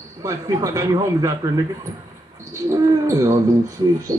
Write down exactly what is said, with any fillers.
Might see if I got any homies out there, nigga. I don't do shit.